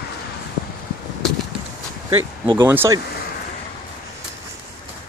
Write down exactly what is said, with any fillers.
Great, we'll go inside.